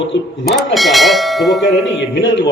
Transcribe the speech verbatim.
ध्यान रखा है तो वो कह रहे नहीं ये मिनरल